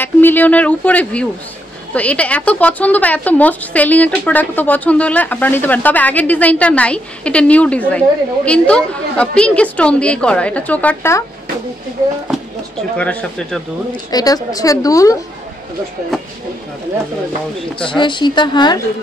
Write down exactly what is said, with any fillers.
এক মিলিয়নের উপরে ভিউজ। তো এটা এত পছন্দ বা এত মোস্ট সেলিং একটা প্রোডাক্ট তো পছন্দ হলে আপনারা নিতে পারেন। তবে আগের ডিজাইনটা নাই, এটা নিউ ডিজাইন কিন্তু পিঙ্ক স্টোন দিয়ে করা। এটা চোকারটা, চোকারের সাথে এটা দুল, এটা হচ্ছে দুল, সীতাহার।